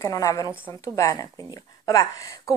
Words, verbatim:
che non è venuto tanto bene, quindi vabbè, comunque